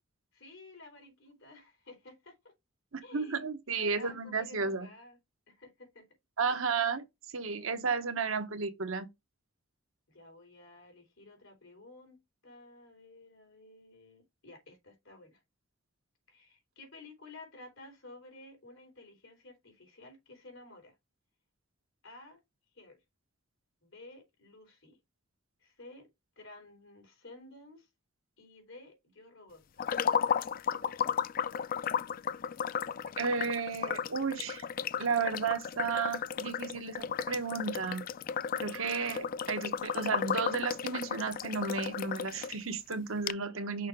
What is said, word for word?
Sí, la mariquita. Sí, esa es Estaba muy súper graciosa. enojada. Ajá, sí, esa es una gran película. Ya voy a elegir otra pregunta. A ver, a ver. Ya, esta está buena. ¿Qué película trata sobre una inteligencia artificial que se enamora? A. Her. B. Lucy. C. Transcendence. Y D. Yo Robot. Eh, uy, la verdad está difícil esa pregunta. Creo que hay dos, pe- o sea, dos de las que mencionaste no me, no me las he visto, entonces no tengo ni